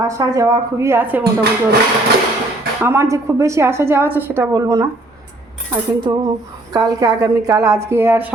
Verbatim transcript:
আসা যাওয়া খুবই আছে মোটামুটি। আমার যে খুব বেশি আসা যাওয়া আছে সেটা বলবো না, আর কিন্তু কালকে আগামীকাল আজকে আর